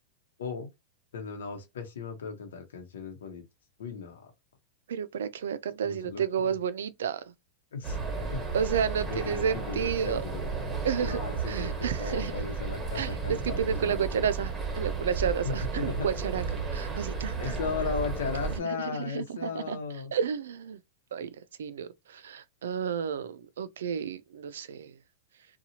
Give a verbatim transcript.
O tener una voz pésima, pero cantar canciones bonitas. Uy, no. Pero ¿para qué voy a cantar si Mucha no tengo voz locura. bonita? O sea, no tiene sentido. Es que empecé con la guacharaza, la guacharaza, guacharaca, así tan, Eso, la guacharaza, eso. baila, sí, no. Ah, ok, no sé.